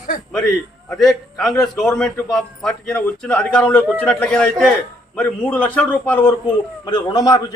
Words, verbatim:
మరి అదే కాంగ్రెస్ గవర్నమెంట్ పార్టీకి వచ్చిన అధికారంలోకి వచ్చినట్లయితే మరి మూడు లక్షల రూపాయల వరకు మరి రుణమాఫీ